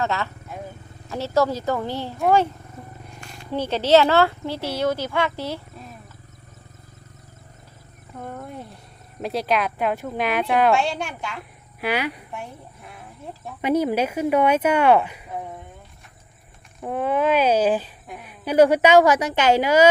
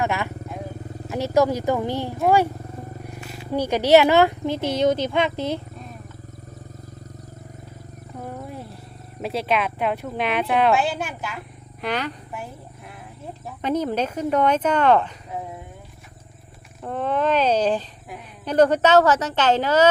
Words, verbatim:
กะเอออันนี้ต้มอยู่ตรงนี้โอ้ยนี่กะเดียเนาะมีตีอยู่ตีภาคตีโอ้ยบรรยากาศเจ้าทุ่งนาเจ้าไปอันนั้นกะฮะไปหาเฮ็ดกะวันนี้มันได้ขึ้นดอยเจ้าเออโอ้ยงั้นลูกคือเต้าพอตั้งไก่เนอะ